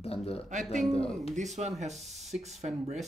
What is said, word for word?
than the. I than think the... this one has six fan brace.